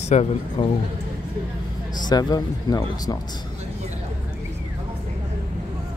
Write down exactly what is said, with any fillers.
seven oh seven? No, it's not.